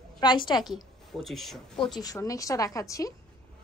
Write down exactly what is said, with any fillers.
প্রাইসটা কি? পঁচিশশো। পঁচিশশো। নেক্সটটা দেখাচ্ছি,